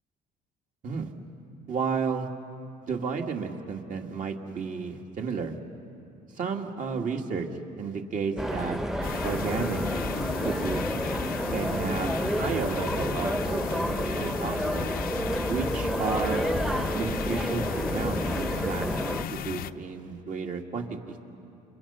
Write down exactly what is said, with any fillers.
Mhm. While the vitamins content might be similar, some uh, research indicates that organic foods can have higher levels of antioxidants, which are nutritious amounts if plants are produced in greater quantities.